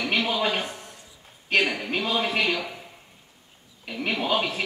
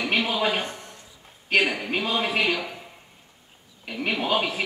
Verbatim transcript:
el mismo dueño, tienen el mismo domicilio, el mismo domicilio,